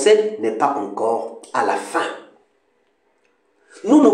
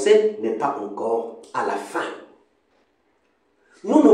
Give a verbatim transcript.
n'est pas encore à la fin. Nous